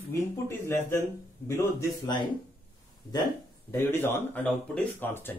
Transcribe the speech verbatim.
input is less than below this line, then diode is on and output is constant.